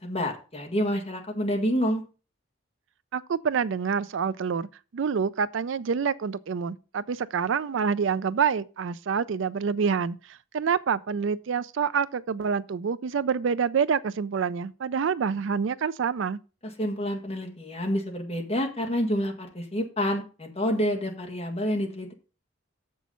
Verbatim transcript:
Tebak, jadi masyarakat mudah bingung. Aku pernah dengar soal telur. Dulu katanya jelek untuk imun, tapi sekarang malah dianggap baik asal tidak berlebihan. Kenapa penelitian soal kekebalan tubuh bisa berbeda-beda kesimpulannya? Padahal bahannya kan sama. Kesimpulan penelitian bisa berbeda karena jumlah partisipan, metode, dan variabel yang diteliti.